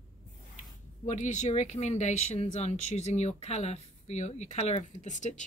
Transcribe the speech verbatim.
What is your recommendations on choosing your colour for your, your colour of the stitch?